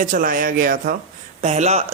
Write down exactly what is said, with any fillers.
चलाया गया था। पहला